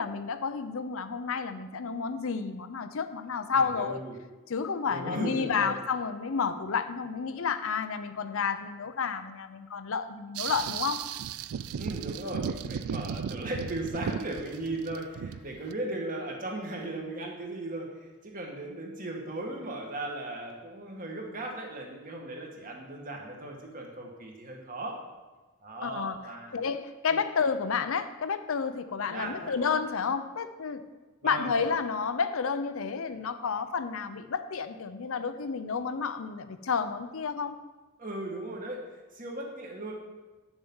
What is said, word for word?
là mình đã có hình dung là hôm nay là mình sẽ nấu món gì, món nào trước, món nào sau rồi, Ừm. chứ không phải là đi vào xong rồi mới mở tủ lạnh xong mới nghĩ là, à, nhà mình còn gà thì mình nấu gà, mà nhà mình còn lợn thì mình nấu lợn, đúng không? Ừm, đúng rồi, mình phải mở tủ lạnh từ sáng để mình nhìn rồi, để còn biết được là ở trong ngày là mình ăn cái gì rồi. Chứ còn đến đến chiều tối mới mở ra là cũng hơi gấp gáp đấy, là những cái hôm đấy là chỉ ăn đơn giản đó thôi, chứ còn cầu kỳ thì hơi khó. Ờ, Đó, và thế cái bếp từ của bạn ấy, cái bếp từ thì của bạn là bếp À. từ đơn, phải không? Bếp ừm, bạn Vâng, thấy là vâng. nó bếp từ đơn như thế thì nó có phần nào bị bất tiện, kiểu như là, đôi khi mình nấu món nọ mình lại phải chờ món kia không? Ừ, đúng rồi đấy, siêu bất tiện luôn.